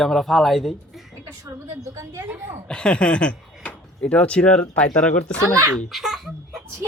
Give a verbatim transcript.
আমরা ফালাই দেই একটা শরবতের দোকান দিয়া দেব এটাও ছিড়ার পায়তারা করতেছে নাকি